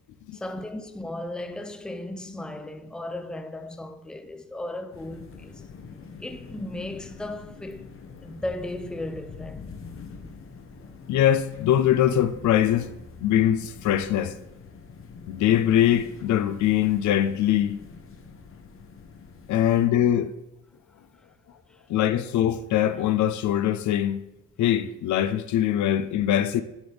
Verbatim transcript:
Something small like a strange smiling or a random song playlist or a cool breeze. It makes the fi- the day feel different. Yes, those little surprises brings freshness. They break the routine gently and uh, like a soft tap on the shoulder saying, "Hey, life is still embar- embarrassing."